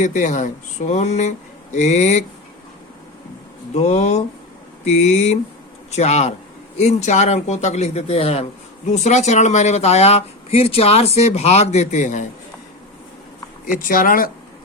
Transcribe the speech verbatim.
देते हैं शून्य एक दो तीन चार, इन चार अंकों तक लिख देते हैं। दूसरा चरण मैंने बताया फिर चार से भाग देते हैं। ये चरण